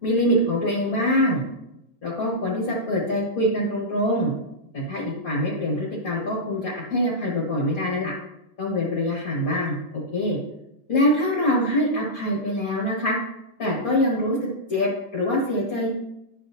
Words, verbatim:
มีลิมิตของตัวเองบ้าง แล้วก็ควรที่จะเปิดใจคุยกันตรงๆ แต่ถ้าอีกฝ่ายไม่เปลี่ยนพฤติกรรมก็คงจะให้อภัยบ่อยๆไม่ได้แล้วล่ะต้องเว้นระยะห่างบ้างโอเคแล้วถ้าเราให้อภัยไปแล้วนะคะแต่ก็ยังรู้สึกเจ็บหรือว่าเสียใจ